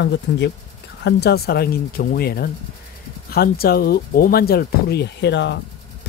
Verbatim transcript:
같은 경우 한자 사랑인 경우에는 한자의 오만자를 풀이해라